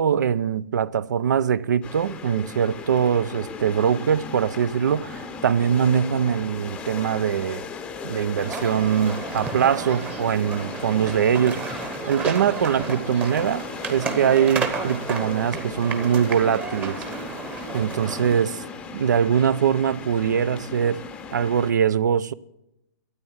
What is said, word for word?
en plataformas de cripto, en ciertos este, brokers, por así decirlo, también manejan el tema de, de inversión a plazo o en fondos de ellos. El tema con la criptomoneda es que hay criptomonedas que son muy volátiles, entonces de alguna forma pudiera ser algo riesgoso